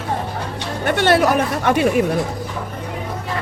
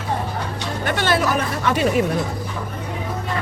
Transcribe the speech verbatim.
ไม่เป็นไรหนูเอาเลยครับเอาที่หนูอิ่มแล้วหนู